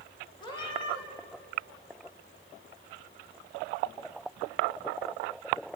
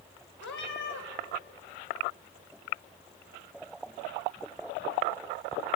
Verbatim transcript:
(no speech)